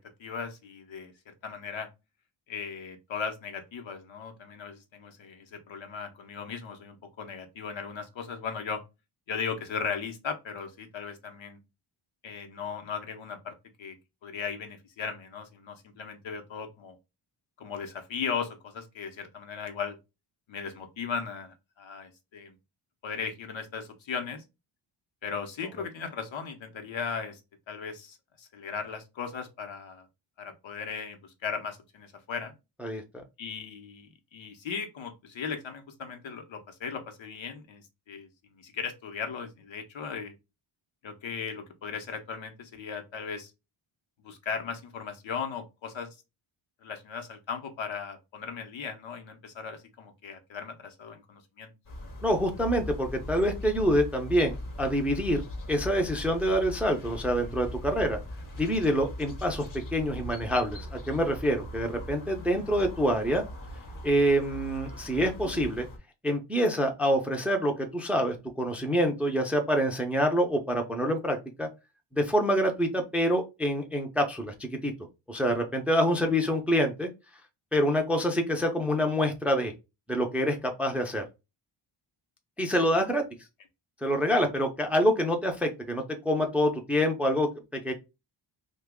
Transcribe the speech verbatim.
expectativas y de cierta manera, eh, todas negativas, ¿no? También a veces tengo ese ese problema conmigo mismo, soy un poco negativo en algunas cosas. Bueno, yo yo digo que soy realista, pero sí, tal vez también, eh, no no agrego una parte que que podría ahí beneficiarme, ¿no? Si no simplemente veo todo como como desafíos o cosas que de cierta manera igual me desmotivan a a, este, poder elegir una de estas opciones. Pero sí, creo que tienes razón, intentaría, este, tal vez acelerar las cosas para para poder, eh, buscar más opciones afuera. Ahí está. Y y sí, como sí, el examen justamente lo lo pasé, lo pasé bien, este, sin ni siquiera estudiarlo. De de hecho, eh, creo que lo que podría hacer actualmente sería tal vez buscar más información o cosas relacionadas al campo para ponerme al día, ¿no? Y no empezar ahora sí como que a quedarme atrasado en conocimientos. No, justamente porque tal vez te ayude también a dividir esa decisión de dar el salto, o sea, dentro de tu carrera. Divídelo en pasos pequeños y manejables. ¿A qué me refiero? Que de repente dentro de tu área, em, si es posible, empieza a ofrecer lo que tú sabes, tu conocimiento, ya sea para enseñarlo o para ponerlo en práctica, de forma gratuita, pero en, en cápsulas, chiquitito. O sea, de repente das un servicio a un cliente, pero una cosa sí que sea como una muestra de, de lo que eres capaz de hacer y se lo das gratis, se lo regalas, pero que algo que no te afecte, que no te coma todo tu tiempo, algo que, que